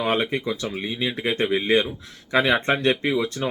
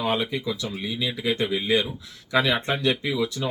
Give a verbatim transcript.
వాళ్ళకి కొంచెం లీనియంట్గా అయితే వెళ్ళారు. కానీ అట్లని చెప్పి వచ్చిన